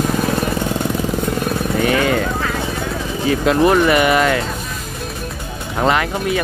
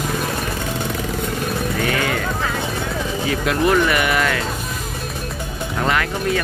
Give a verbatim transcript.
นี่หยิบกันวุ่นเลยทางร้านเขามี